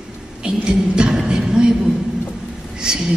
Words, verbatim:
e intentar de nuevo ser